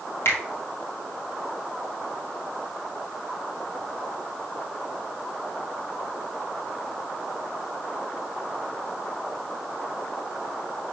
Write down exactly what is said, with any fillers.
(no speech)